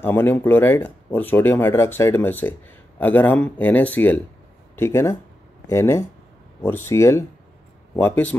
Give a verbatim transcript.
ammonium chloride और sodium hydroxide में से अगर हम एन ए सी एल, ठीक है ना, Na और Cl वापस